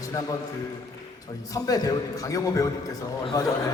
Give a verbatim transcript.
지난번 그 저희 선배 배우님 강영호 배우님께서 얼마 전에